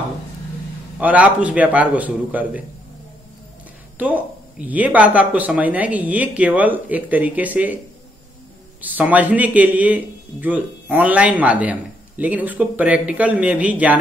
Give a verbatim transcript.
और आप उस व्यापार को शुरू कर दें। तो ये बात आपको समझना है कि ये केवल एक तरीके से समझने के लिए जो ऑनलाइन माध्यम है, लेकिन उसको प्रैक्टिकल में भी जाने